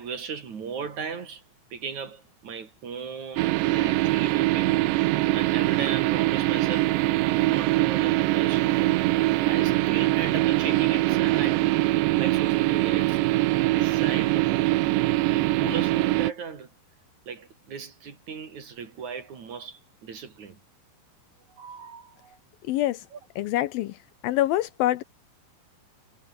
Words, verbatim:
wasted more times picking up my phone than actually moving. And every time I promise myself not more than others, I still end up checking it. And I like social media is designed to pull us into that, and like restricting is required to most discipline. Yes, exactly. And the worst part